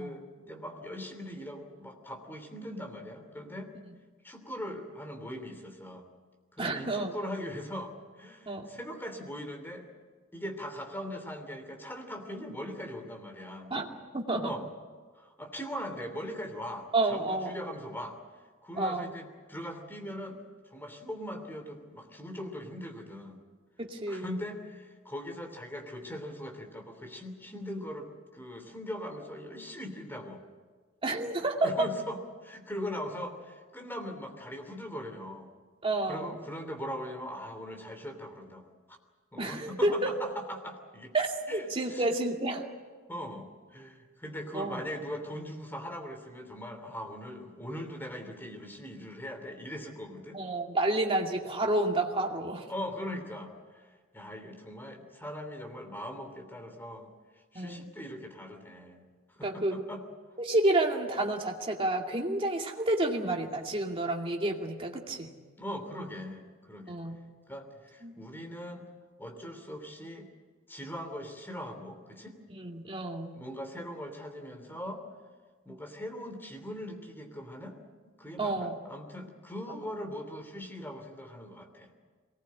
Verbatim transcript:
근데 막 열심히도 일하고 막 바쁘고 힘든단 말이야. 그런데 음. 축구를 하는 모임이 있어서 그러면 이 어, 축구를 하기 위해서 어. 새벽같이 모이는데 이게 다 가까운 데서 하는 게 아니라 차를 타고 굉장히 멀리까지 온단 말이야. 어. 아, 피곤한데 멀리까지 와. 어, 잠도 어, 줄여가면서 와. 그러고 나서 어. 이제 들어가서 뛰면은 정말 십오 분만 뛰어도 막 죽을 정도로 힘들거든. 그치. 그런데 거기서 자기가 교체 선수가 될까 봐 그 힘, 힘든 거를 그 숨겨가면서 열심히 뛴다고. 그러면서 그러고 나서 끝나면 막 다리가 후들거려요. 어. 그러고 그런데 뭐라고 그러냐면 아, 오늘 잘 쉬었다 그런다고. 어. 이게 진짜, 진짜. 어. 근데 그걸 어. 만약에 누가 돈 주고서 하라고 그랬으면 정말 아, 오늘 오늘도 내가 이렇게 열심히 일을 해야 돼? 이랬을 거거든. 어, 난리 나지. 과로 온다, 과로. 어, 그러니까. 야, 이게 정말 사람이 정말 마음먹기에 따라서 응. 휴식도 이렇게 다르네. 그러니까 그 휴식이라는 단어 자체가 굉장히 상대적인 말이다. 지금 너랑 얘기해 보니까, 그치? 어, 그러게. 그러게. 응. 그러니까 우리는 어쩔 수 없이 지루한 걸 싫어하고, 그치? 응. 어. 뭔가 새로운 걸 찾으면서 뭔가 새로운 기분을 느끼게끔 하는? 그게 맞나? 어. 아무튼 그거를 모두 휴식이라고 생각하는 것 같아.